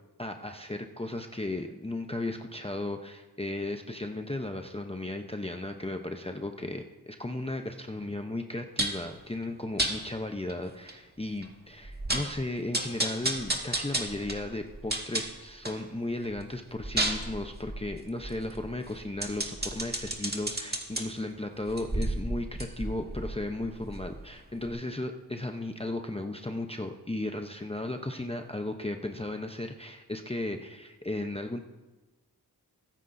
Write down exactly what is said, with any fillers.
a hacer cosas que nunca había escuchado, eh, especialmente de la gastronomía italiana, que me parece algo que es como una gastronomía muy creativa, tienen como mucha variedad y no sé, en general casi la mayoría de postres son muy elegantes por sí mismos, porque no sé, la forma de cocinarlos, la forma de servirlos, incluso el emplatado es muy creativo, pero se ve muy formal. Entonces eso es a mí algo que me gusta mucho y relacionado a la cocina, algo que he pensado en hacer es que en algún